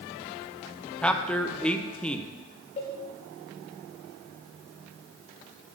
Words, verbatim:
Chapter eighteen.